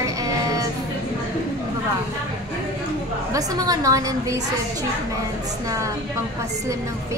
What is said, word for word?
Is, baba, basta mga non-invasive treatments na pang-paslim ng face.